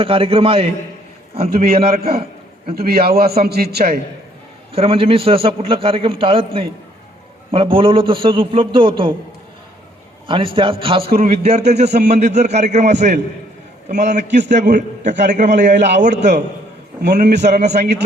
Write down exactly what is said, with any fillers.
कार्यक्रम आहे आणि तुम्ही येणार का आणि तुम्ही यावं असं आमची इच्छा आहे. खरं म्हणजे मी सहसा कुठला कार्यक्रम टाळत नाही, मला बोलवलं तर सहज उपलब्ध होतो आणि त्यात खास करून विद्यार्थ्यांच्या संबंधित जर कार्यक्रम असेल तर मला नक्कीच त्या गो त्या कार्यक्रमाला यायला आवडतं. म्हणून मी सरांना सांगितलं